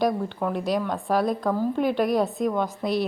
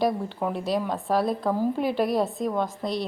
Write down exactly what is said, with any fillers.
ಬಿಟ್ಕೊಂಡಿದೆ. ಮಸಾಲೆ ಕಂಪ್ಲೀಟಾಗಿ ಹಸಿ ವಾಸನೆ